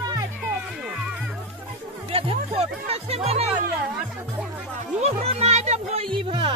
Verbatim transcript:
Get him for the